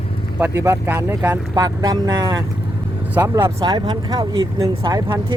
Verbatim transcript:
ปฏิบัติการในการปักดำนาสำหรับสายพันธุ์ข้าวอีกหนึ่งสายพันธุ์ที่